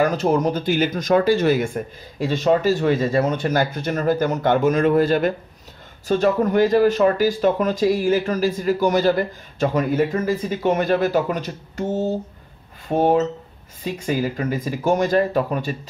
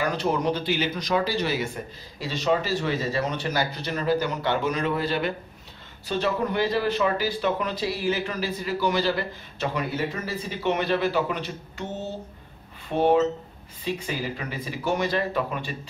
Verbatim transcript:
কারণ হচ্ছে ওর মধ্যে তো ইলেকট্রন শর্টেজ হয়ে গেছে। এই যে শর্টেজ হয়ে যায়, যেমন হচ্ছে নাইট্রোজেনের হয় তেমন কার্বনেরও হয়ে যাবে। সো যখন হয়ে যাবে শর্টেজ তখন হচ্ছে এই ইলেকট্রন ডেন্সিটি কমে যাবে। যখন ইলেকট্রন ডেন্সিটি কমে যাবে তখন হচ্ছে টু ফোর সিক্স এই ইলেকট্রন ডেন্সিটি কমে যায়, তখন হচ্ছে